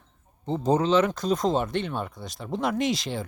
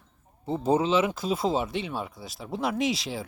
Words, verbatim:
Bu boruların kılıfı var değil mi arkadaşlar? Bunlar ne işe yarıyor?